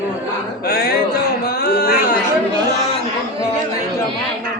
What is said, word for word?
ให้เจ้ามาคุ้มครองให้เจ้ามา